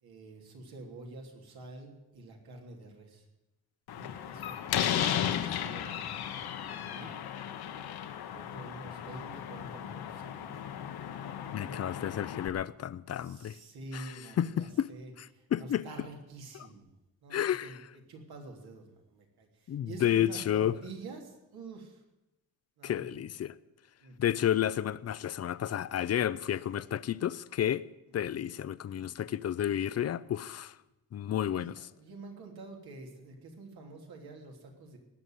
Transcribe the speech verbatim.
eh, su cebolla, su sal y la carne de res. Me acabas de hacer generar tanta hambre. Sí, no, ya sé. No, está riquísimo. No, te, te chupas los dedos, no, me cae. Y eso De con las hecho, tortillas, uff, qué no. delicia. De Ujú. hecho, la semana, más la semana pasada, ayer fui a comer taquitos. Qué delicia. Me comí unos taquitos de birria. Uf, muy buenos. Oye, me han contado que es, que es muy famoso allá los tacos de